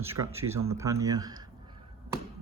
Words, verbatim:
scratches on the pannier.